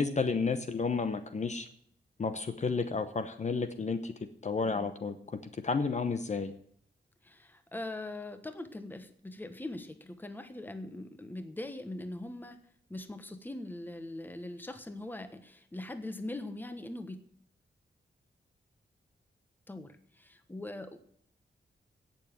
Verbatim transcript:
بالنسبة للناس اللي هم ما كانوش مبسوطين لِك أو فرحانين لِك اللي أنتِ تتطوّري على طول، كنتِ بتتعاملي معاهم إزاي؟ آآ طبعًا كان بيبقى ف بتبقى في مشاكل، وكان الواحد بيبقى م متضايق من إن هُم مش مبسوطين لل للشخص إن هو لحد لزميلهم يعني إنه بيتطوّر و